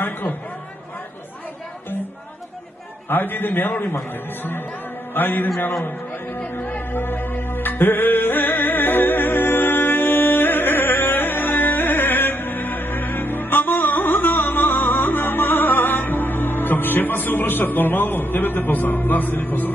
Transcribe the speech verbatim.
Michael. I did the melody, man. I did the melody. Aman, aman, aman. Tam şefası uğraşacak, normal mı? Evet de posa. Nasıl seni posa?